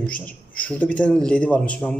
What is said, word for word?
Şurada bir tane L E D'i varmış. Ben